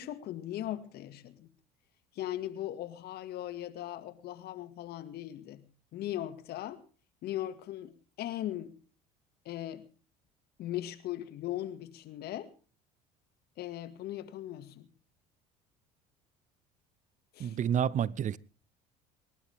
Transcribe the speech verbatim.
şoku New York'ta yaşadım. Yani bu Ohio ya da Oklahoma falan değildi. New York'ta, New York'un en e, meşgul, yoğun biçimde e, bunu yapamıyorsun. Peki ne yapmak gerek?